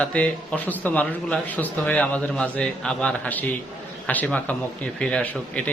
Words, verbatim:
যাতে অসুস্থ মানুষগুলা সুস্থ হয়ে আমাদের মাঝে আবার হাসি হাসি মাখা মুখ নিয়ে ফিরে আসুক, এটাই